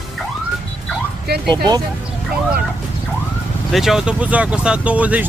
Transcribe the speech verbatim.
twenty thousand per one. Deci autobuzul a costat douăzeci